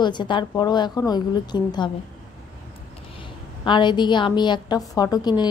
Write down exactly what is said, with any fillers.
হয়েছে, তারপরেও এখন ওইগুলো কিনতে হবে। আর এদিকে আমি একটা ফটো কিনে